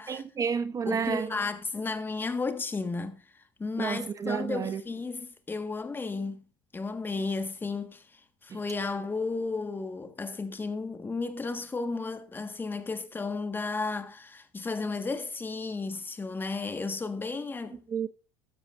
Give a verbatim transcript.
Tem tempo, o né? Pilates na minha rotina. Nossa, Mas mas eu quando eu adoro. fiz, eu amei. Eu amei, assim, foi algo assim que me transformou assim na questão da de fazer um exercício, né? Eu sou bem